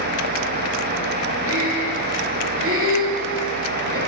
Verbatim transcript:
(no speech)